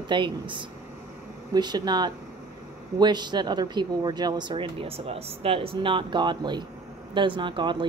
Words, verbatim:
things. We should not wish that other people were jealous or envious of us. That is not godly. That is not godly.